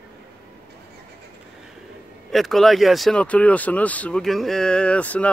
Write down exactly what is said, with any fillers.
Evet, kolay gelsin. Oturuyorsunuz. Bugün e, sınav